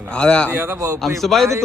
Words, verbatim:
അതെ, അംസുബായി